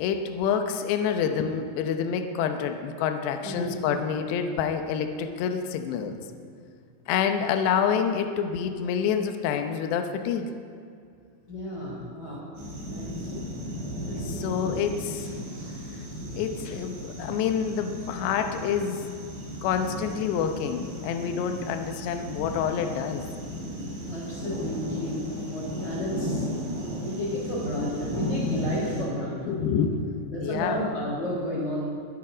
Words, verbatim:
It works in a rhythm, rhythmic contra- contractions coordinated by electrical signals and allowing it to beat millions of times without fatigue. So it's it's I mean the heart is constantly working and we don't understand what all it does. We take it for granted. We take life for granted. There's a lot of Yeah. hard work going on